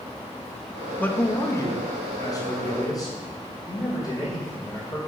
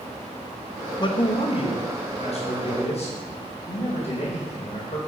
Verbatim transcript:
But who are you? asked Hercules. You never did anything that hurt